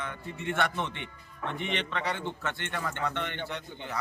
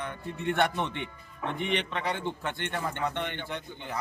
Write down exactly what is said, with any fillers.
ती दिली जात नव्हती. म्हणजे एक प्रकारे दुःखाचे त्या माध्यमात